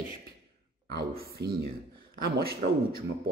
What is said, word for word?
Alfinha. Ah, mostra a última, pô.